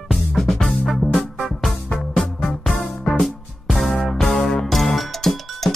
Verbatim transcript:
(no speech)